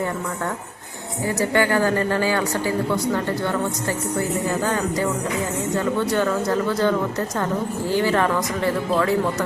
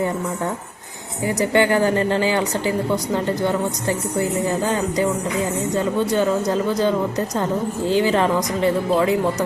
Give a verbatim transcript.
అనమాట. ఇక చెప్పా కదా నిన్ననే అలసట ఎందుకు వస్తుందంటే జ్వరం వచ్చి తగ్గిపోయింది కదా, అంతే ఉంటుంది అని. జలుబు జ్వరం జలుబు జ్వరం వస్తే చాలు ఏమీ రానవసరం లేదు, బాడీ మొత్తం